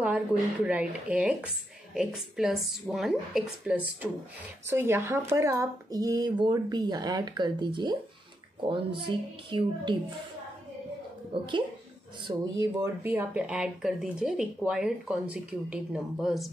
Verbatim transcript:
are going to write x, x plus one, x plus two. So यहाँ पर आप ये word भी ऐड कर दीजिए consecutive. Okay, so ये word भी आप ऐड कर दीजिए required consecutive numbers.